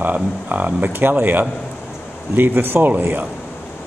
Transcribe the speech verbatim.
um, uh, Michelia levifolia.